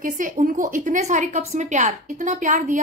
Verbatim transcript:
कैसे उनको इतने सारे कप्स में प्यार, इतना प्यार दिया